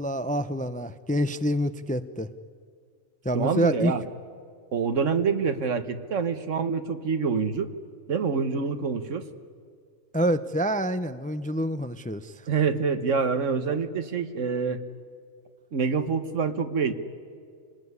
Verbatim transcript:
Ah ulan ah. Gençliğimi tüketti. Ya Şu an mesela bile ilk ya. O, o dönemde bile felaketti. Hani şu an ve çok iyi bir oyuncu. Değil mi? Oyunculuğunu konuşuyoruz. evet ya aynen oyunculuğunu konuşuyoruz. Evet evet ya hani özellikle şey e, Megan Fox'u ben çok beğendim.